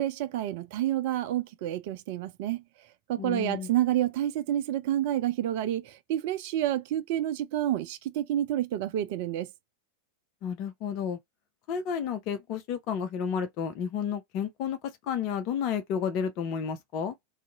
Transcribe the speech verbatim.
社会への対応が大きく影響していますね。心やうん、つながりを大切にする考えが広がり、リフレッシュや休憩の時間を意識的に取る人が増えてるんです。なるほど。海外の健康習慣が広まると、日本の健康の価値観にはどんな影響が出ると思いますか？